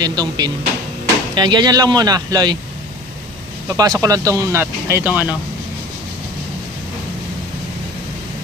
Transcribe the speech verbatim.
Itong pin. Yan, ganyan lang muna, Loy. Papasok ko lang tong nut, ay itong ano.